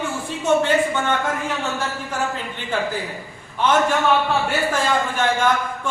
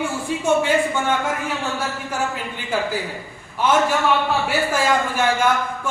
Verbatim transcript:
उसी को बेस बनाकर ही हम अंदर की तरफ एंट्री करते हैं। और जब आपका बेस तैयार हो जाएगा तो